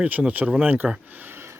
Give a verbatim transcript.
Помічена червоненька